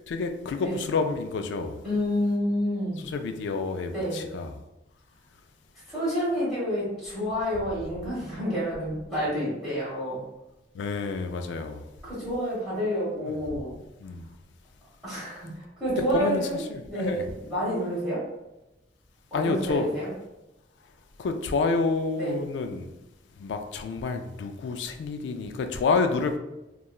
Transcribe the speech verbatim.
되게 긁어부스럼인 거죠. 음... 소셜미디어의 네. 가치가. 소셜미디어의 좋아요와 인간관계라는 말도 있대요. 네, 맞아요. 그 좋아요 받으려고 음. 그 좋아요는 사실 네. 많이 누르세요? 아니요, 저 그 좋아요는 네. 막 정말 누구 생일이니, 그러니까 좋아요 누를